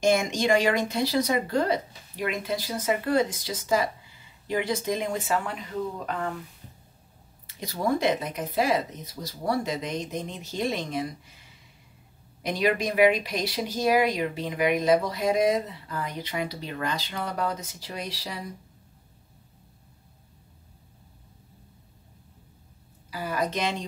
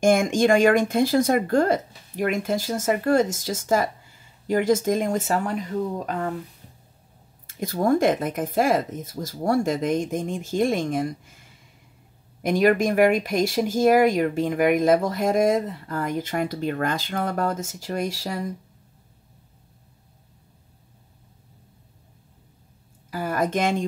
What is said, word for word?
And, you know, your intentions are good. Your intentions are good. It's just that you're just dealing with someone who um, is wounded. Like I said, it was wounded. They, they need healing. And and you're being very patient here. You're being very level-headed. Uh, you're trying to be rational about the situation. Uh, again, you